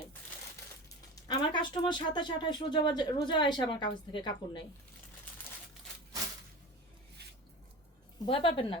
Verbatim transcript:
আমার কাস্টমার সাতাশ আঠাশ রোজা রোজা এসে আমার কাছ থেকে কাপড় নেয়। ভয় পাবেন না,